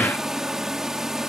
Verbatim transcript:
(no speech)